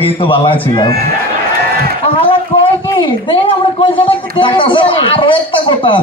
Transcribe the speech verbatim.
কিন্তু ভালো ছিলাম আলা কই কি দেখ আমরা কই যাবে আরো একটা কথা